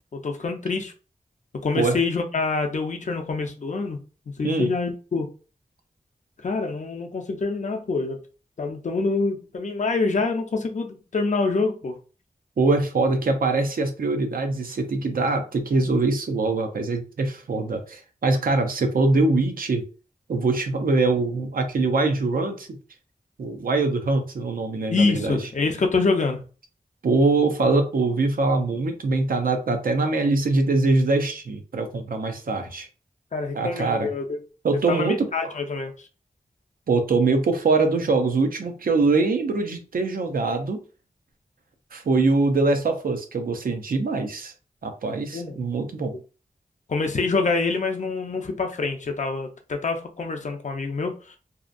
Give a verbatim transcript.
Eu tô ficando triste. Eu comecei a Ué? jogar The Witcher no começo do ano. Não sei se você Hum. já, tipo, cara, não, não consigo terminar, pô. Já tá, tamo no, tamo em maio já, eu não consigo terminar o jogo, pô. Ou é foda que aparece as prioridades e você tem que dar, tem que resolver isso logo, rapaz. É, é foda. Mas, cara, você falou The Witch, eu vou te falar, é o, aquele Wild Hunt, o Wild Hunt é o nome, né, na Isso, verdade. é isso que eu tô jogando. Pô, fala, ouvi falar muito bem, tá na- tá até na minha lista de desejos da Steam, pra eu comprar mais tarde. Cara, Ah, recomendo. cara, Eu, eu eu tô tava muito, metade, mais ou menos. pô, tô meio por fora dos jogos. O último que eu lembro de ter jogado foi o The Last of Us, que eu gostei demais. Rapaz, Hum. muito bom. Comecei a jogar ele, mas não, não fui pra frente. Eu tava, até tava conversando com um amigo meu.